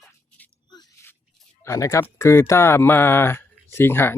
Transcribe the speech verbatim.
อ่านะครับคือถ้ามาสิงหา